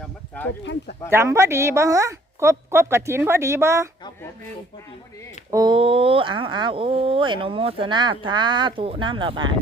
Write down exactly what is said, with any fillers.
จำพอดีบ่เหรอครบครบกฐินพอดีบ่ครับผมพอดีโอ้เอาเอาโอ้ยโนโมสนาธาตุน้ำระบาย